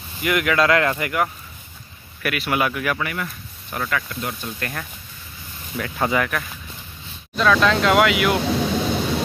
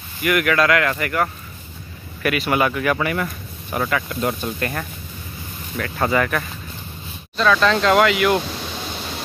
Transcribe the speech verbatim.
ये गेड़ा रह रहा था एक, फिर इसमें लग गया अपने में। चलो ट्रैक्टर दौर चलते हैं, बैठा जाएगा। इधर टैंक है भाई, यो